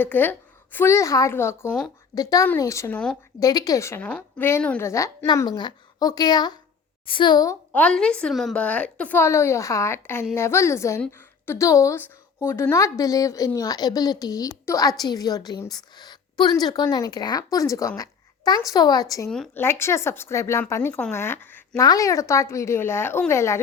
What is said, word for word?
அதுக்கு full heart ஒர்க்கும் டிட்டர்மினேஷனும் டெடிக்கேஷனும் வேணுன்றதை நம்புங்க. ஓகேயா? So always remember to follow your heart and never listen to those who do not believe in your ability to achieve your dreams. புரிஞ்சிருக்கும்னு நினைக்கிறேன். புரிஞ்சுக்கோங்க. Thanks for வாட்சிங். Like share சப்ஸ்கிரைப்லாம் பண்ணிக்கோங்க. நாளையோட thought வீடியோவில் உங்கள் எல்லாரும்